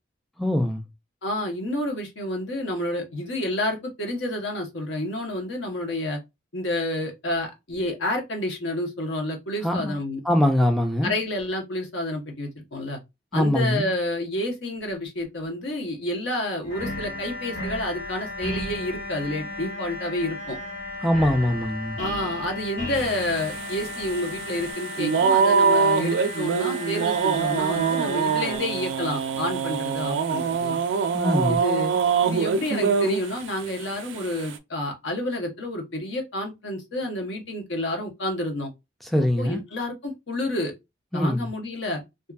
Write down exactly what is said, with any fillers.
ஓ! ஆ இன்னொரு விஷயம் வந்து நம்மளோட இது எல்லாருக்கும் தெரிஞ்சத தான் நான் சொல்றேன். இன்னொன்னு வந்து நம்மளுடைய இந்த அ ஏ ஏர் கண்டிஷனர்ன்னு சொல்றோம்ல, ஆ, குளிர்சாதனம். ஆமாங்க, ஆமாங்க. அறையில எல்லாம் குளிர்சாதன பெட்டி வச்சிருக்கோம்ல. அந்த ஆமாங்க. ஏசிங்கிற விஷயத்த வந்து எ- எல்லா ஒரு சில கைபேசிகள் அதுக்கான செயலியே இருக்கு. அதிலே டிஃபால்ட்டாவே இருக்கும். ஆமா, ஆமா, ஆமாங்க. ஆ அது எந்த ஏசி உங்க வீட்ல இருக்குன்னு கேட்கும். அத நம்ம அல்லாஹு எடுத்துட்டோம்னா, அக்பர், தேர்வு செஞ்சோம்னா வந்து நம்ம இதுலேருந்தே இயக்கலாம். ஆன் பண்றது, ஆஃப் பண்றதெல்லாம். இது இது அல்லாஹு எப்படி எனக்கு அக்பர். தெரியும்னா, நாங்க எல்லாரும் ஒரு அ அலுவலகத்தில ஒரு பெரிய கான்ஃபரன்ஸு அந்த மீட்டிங்க்கு எல்லாரும் உட்கார்ந்திருந்தோம். அப்போ சரிங்க. எல்லாருக்கும் குளிரு. தாங்க ம். முடியல.